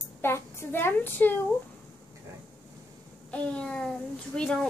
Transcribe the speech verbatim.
back to them too. Okay. And we don't